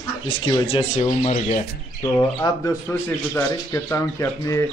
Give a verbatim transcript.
जिसकी वजह से वो मर गया। तो आप दोस्तों से गुजारिश करता हूँ कि अपने